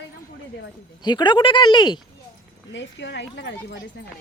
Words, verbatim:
इकडे कुठे काढली? लेफ्ट किंवा राईटला काढायची, मध्येच नाही